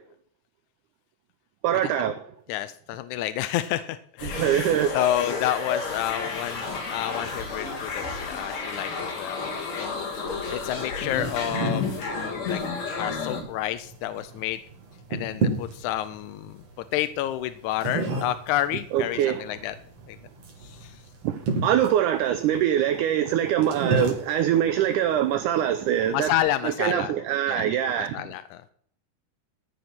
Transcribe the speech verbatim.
Paratha. Yes, something like that. So that was uh, one uh, one favorite food that uh, she liked as well. It's a mixture of like uh, soaked rice that was made, and then they put some potato with butter, uh, curry, curry, something Okay. like that, like that. Aloo parathas, maybe like a, it's like a ma- uh, as you mentioned, like a masalas. Uh, that Masala, that kind of masala. uh, Yeah, yeah. masala. uh.